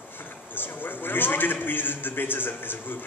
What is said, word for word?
We usually do the, we do the debates as a, as a group.